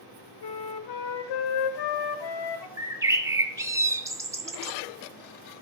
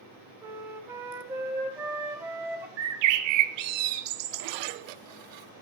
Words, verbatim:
(no speech)